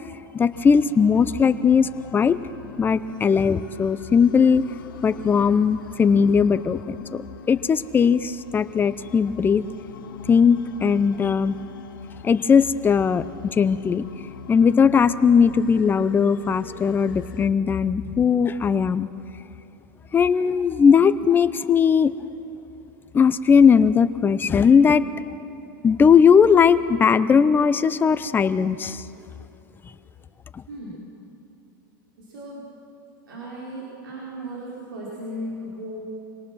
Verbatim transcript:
That feels most like me is quiet but alive. So simple but warm, familiar but open. So it's a space that lets me breathe, think, and um exist uh, gently, and without asking me to be louder, faster, or different than who I am. And that makes me ask you another question, that do you like background noises or silence? So I am more of a person who